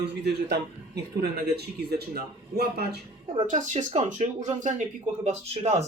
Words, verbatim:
Już widzę, że tam niektóre nuggetsiki zaczyna łapać. Dobra, czas się skończył. Urządzenie pikło chyba z trzy razy.